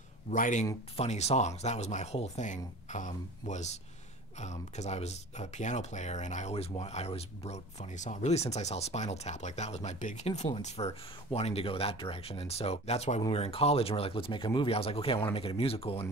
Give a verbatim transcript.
writing funny songs. That was my whole thing, um, was because um, I was a piano player, and I always want, I always wrote funny songs. Really, since I saw Spinal Tap, like that was my big influence for wanting to go that direction. And so that's why when we were in college and we we're like, let's make a movie, I was like, okay, I want to make it a musical. And